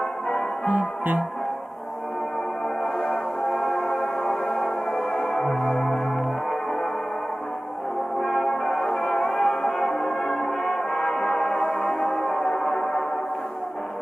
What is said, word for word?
(no speech)